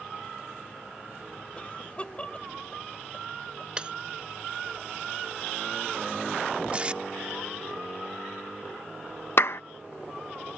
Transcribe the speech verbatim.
(no speech)